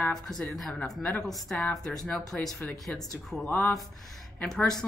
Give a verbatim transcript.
because they didn't have enough medical staff. There's no place for the kids to cool off. And personally,